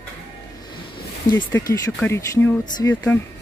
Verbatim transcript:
Есть такие еще коричневого цвета.